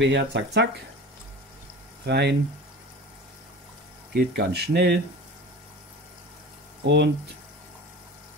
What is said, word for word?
Her, zack, zack, rein, geht ganz schnell und